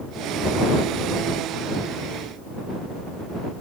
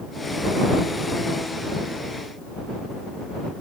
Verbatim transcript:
(no speech)